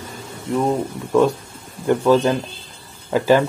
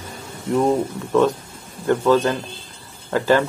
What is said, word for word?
you because there was an attempt